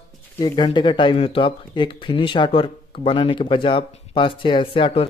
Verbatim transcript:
एक घंटे का टाइम है तो आप एक फिनिश आर्ट वर्क बनाने के बजाय आप पाँच छः ऐसे आर्ट वर्क